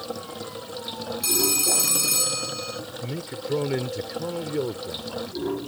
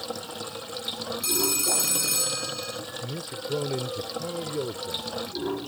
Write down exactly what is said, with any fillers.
Milk grown into cordial.